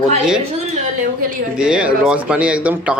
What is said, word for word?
মধ্যে দিয়ে রস বানিয়ে একদম